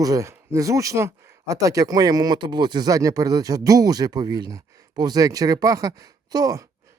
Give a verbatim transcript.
дуже незручно. А так як в моєму мотоблоці задня передача дуже повільна, повзе як черепаха, то